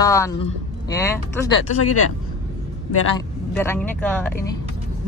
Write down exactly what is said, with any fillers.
Ya, terus deh, terus lagi deh. Biar biar anginnya ke ini.